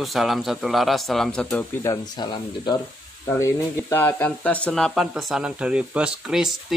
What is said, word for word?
Salam satu laras, salam satu hobi, dan salam jedor. Kali ini kita akan tes senapan pesanan dari Bos Kristi.